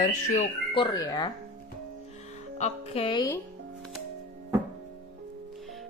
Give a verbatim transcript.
Bersyukur ya. Oke. Okay.